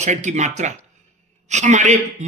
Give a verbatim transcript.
की मात्रा हमारे